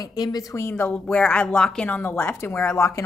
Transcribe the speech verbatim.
in between the where I lock in on the left and where I lock in